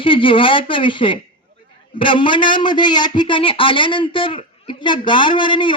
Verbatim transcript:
जिव्हाळ्याचा विषय. ब्रह्मनाळमध्ये या ठिकाणी आल्यानंतर इथल्या गार वाऱ्याने